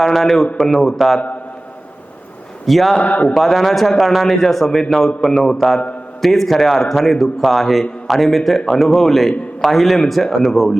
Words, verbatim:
कारणाने उत्पन्न होतात, या उपादानाच्या कारणाने ज्या संवेदना उत्पन्न होतात तेच खऱ्या अर्थाने दुःख आहे. आणि मी ते अनुभवले, पाहिले म्हणजे अनुभवले.